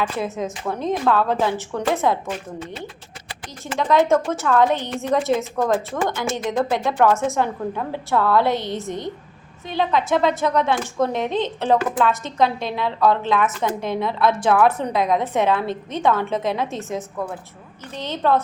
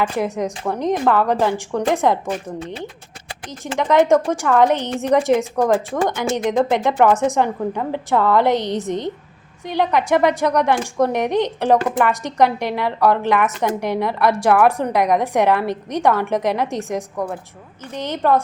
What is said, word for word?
Add చేసేసుకొని బాగా దంచుకుంటే సరిపోతుంది. ఈ చింతకాయ తొక్కు చాలా ఈజీగా చేసుకోవచ్చు అండ్ ఇదేదో పెద్ద ప్రాసెస్ అనుకుంటాం, బట్ చాలా ఈజీ. సో ఇలా కచ్చపచ్చగా దంచుకునేది ఇలా ఒక plastic container are glass container are jars ఉంటాయి కదా సెరామిక్వి, దాంట్లోకైనా తీసేసుకోవచ్చు. ఇదే ప్రాసెస్